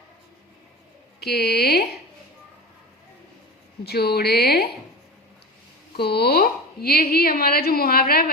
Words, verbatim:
के जोड़े को, ये ही हमारा जो मुहावरा है